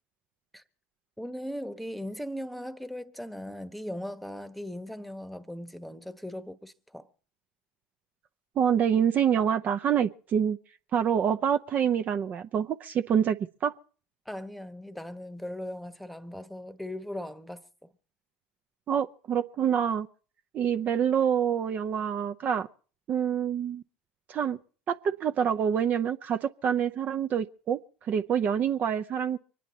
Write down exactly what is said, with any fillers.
오늘 우리 인생 영화 하기로 했잖아. 네 영화가, 네 인상 영화가 뭔지 먼저 들어보고 싶어. 어, 내 인생 영화 나 하나 있지. 바로 어바웃 타임이라는 거야. 너 혹시 본 적 있어? 아니, 아니, 나는 별로 영화 잘 안 봐서 일부러 안 봤어. 어, 그렇구나. 이 멜로 영화가, 음, 참 따뜻하더라고. 왜냐면 가족 간의 사랑도 있고, 그리고 연인과의 사랑도